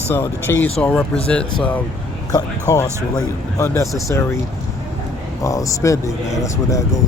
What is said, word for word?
So the chainsaw represents uh, cutting costs related, unnecessary uh, spending, man. That's what that goes